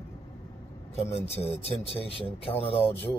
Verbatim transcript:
come into temptation, count it all joy.